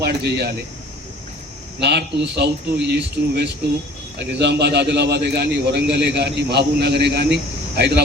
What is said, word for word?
ఏర్పాటు చేయాలి. North, south, east, west, Nizamabad, ఆదిలాబాదే కానీ, వరంగలే కానీ, మహబూబ్ నగరే కానీ, హైదరాబాద్